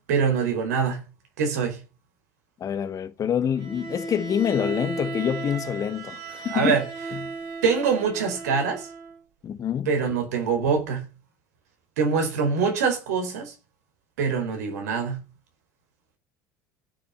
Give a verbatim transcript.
pero no digo nada. ¿Qué soy? A ver, a ver, pero l- es que dímelo lento, que yo pienso lento. A ver, tengo muchas caras, Ujú. pero no tengo boca. Te muestro muchas cosas, pero no digo nada.